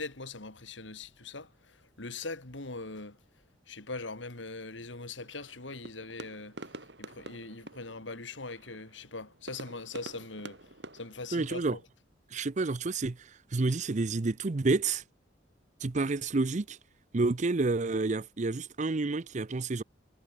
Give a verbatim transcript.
Moi ça m'impressionne aussi tout ça. Le sac, bon, euh, je sais pas, genre même euh, les Homo sapiens, tu vois, ils avaient, euh, ils, pre ils, ils prenaient un baluchon avec, euh, je sais pas, ça, ça, ça, ça me, ça me fascine. Non, mais tu vois, genre, je sais pas, genre, tu vois, c'est, je me dis, c'est des idées toutes bêtes qui paraissent logiques, mais auxquelles il euh, y a, y a juste un humain qui a pensé, genre.